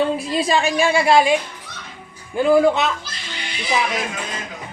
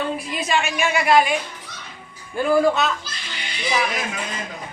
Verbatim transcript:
Yung sa akin nga gagalit, nanuno ka, sa akin.